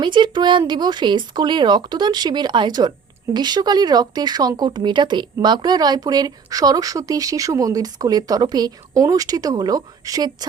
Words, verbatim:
স্বামীজির প্রয়াণ দিবসে স্কুলে রক্তদান শিবির আয়োজন। গ্রীষ্মকালীন রক্তের সংকট মেটাতে বাঁকুড়া রায়পুরের সরস্বতী শিশু মন্দির স্কুলের তরফে অনুষ্ঠিত হল স্বেচ্ছা